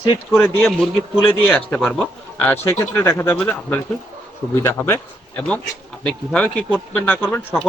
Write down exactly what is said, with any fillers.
Set করে দিয়ে মুরগি তুলে দিয়ে আসতে পারবো। আর সেক্ষেত্রে দেখা যাবে যে আপনার একটু সুবিধা হবে এবং আপনি কিভাবে কি করবেন না করবেন সকল